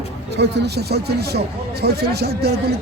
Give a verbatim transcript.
ছয়চল্লিশশো ছয়চল্লিশশো ছয়চল্লিশ এক দেড়